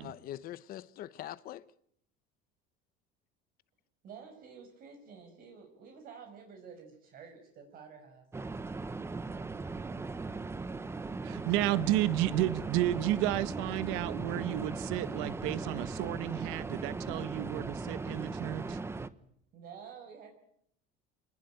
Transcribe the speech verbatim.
Uh, is your sister Catholic? No, she was Christian. She we was all members of this church, the Potter House. Now, did you did did you guys find out where you would sit, like based on a sorting hat? Did that tell you where to sit in the church? No, we had